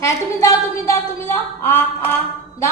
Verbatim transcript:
হ্যাঁ তুমি দাও তুমি দাও তুমি দাও আ আ